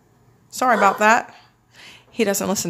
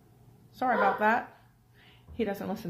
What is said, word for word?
Sorry about that. He doesn't listen